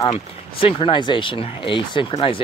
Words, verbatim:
Um, synchronization, a synchronization